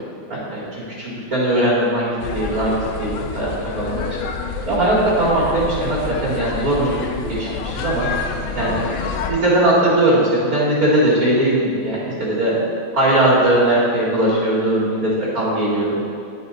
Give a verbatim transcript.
Ben de çünkü küçüklükten öğrendim hangisi hangisi hayatta kalmak için. Ya hayatta kalmak demişken hakikaten yani zor bir çocukluk geçirmişiz ama yani liseden hatırlıyorum işte. Ben lisede de şeydeydim yani lisede de hayrandı, her şeye bulaşıyordu, milletle kavga ediyorduk.